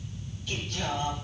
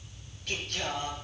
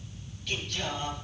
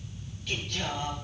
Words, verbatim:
Good job.